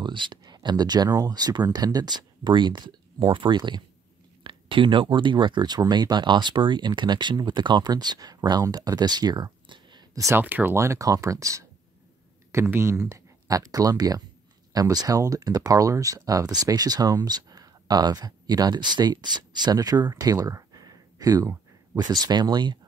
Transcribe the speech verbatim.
and the general superintendents breathed more freely. Two noteworthy records were made by Osprey in connection with the conference round of this year. The South Carolina Conference convened at Columbia and was held in the parlors of the spacious homes of United States Senator Taylor, who, with his family,